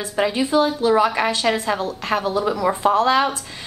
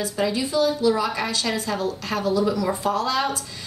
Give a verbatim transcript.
But I do feel like Lorac eyeshadows have a, have a little bit more fallout.